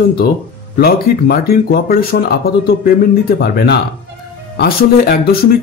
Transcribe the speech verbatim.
পর্যন্ত Lockheed Martin cooperation আপাতত payment নিতে পারবে না। আসলে এক দশমিক